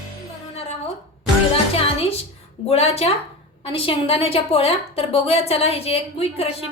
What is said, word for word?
बनवणार आहोत तिळाच्या आणि गुळाच्या आणि शेंगदाण्याच्या पोळ्या. तर बघूया चला ह्याची एक क्विक रेसिपी.